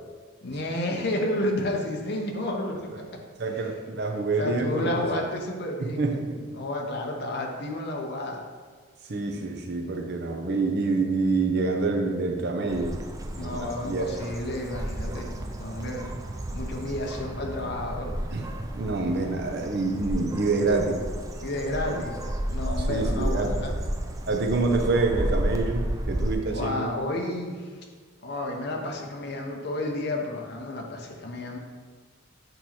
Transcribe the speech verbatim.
Mierda, sí señor. O sea que la jugué o sea, bien. Tú la jugaste súper bien. No, claro, estabas activo en la jugada. Sí, sí, sí, porque no. Y, y, y llegando del, del camello. No, imposible, imagínate. Hombre, mucha humillación para el trabajo. No, hombre, nada. Y, y, y de gratis. Y de gratis. No, sí, pero sí, no. A, ¿A ti cómo te fue en el camello? ¿Qué estuviste haciendo? Wow, hoy, hoy me la pasé caminando todo el día, pero no me la pasé caminando.